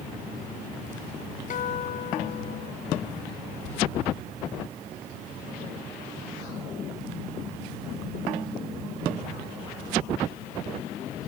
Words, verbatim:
(no speech)